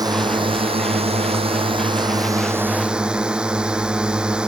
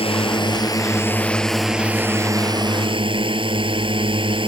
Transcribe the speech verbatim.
(no speech)